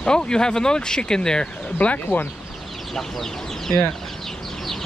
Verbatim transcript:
Oh, you have another chicken there, a black yes. one. Black one. Yeah.